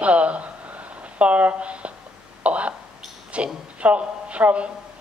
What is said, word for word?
uh, for uh, from from